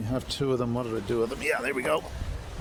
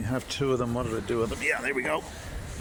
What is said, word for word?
You have two of them. What did I do with them? Yeah, there we go.